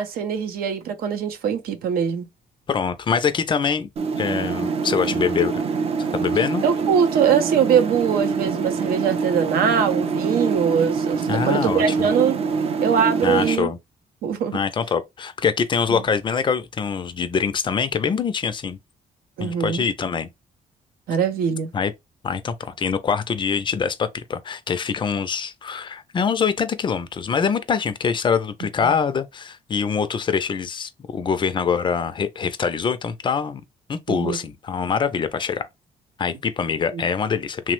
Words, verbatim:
essa energia aí pra quando a gente for em Pipa mesmo. Pronto. Mas aqui também, é, você gosta de beber? Você tá bebendo? Eu curto, eu, assim, eu bebo às vezes uma cerveja artesanal, um vinho. Eu, eu- quando eu Ah, tô ótimo. viajando, eu abro Ah, e. show. Ah, então top. Porque aqui tem uns locais bem legais, tem uns de drinks também, que é bem bonitinho assim. A gente pode Uhum, ir também. maravilha. Aí, ah, então pronto. E no quarto dia a gente desce pra Pipa. Que aí fica uns. É uns oitenta quilômetros. Mas é muito pertinho, porque a estrada é duplicada. E um outro trecho eles. O governo agora re- revitalizou, então tá um pulo, Uhum. assim. Tá uma maravilha pra chegar. Aí, Pipa, amiga, é uma delícia. Pipa